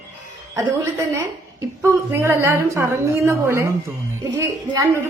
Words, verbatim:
അതുപോലെ തന്നെ ഇപ്പം നിങ്ങളെല്ലാവരും പറഞ്ഞിരുന്ന പോലെ എനിക്ക് ഞാൻ ഒരു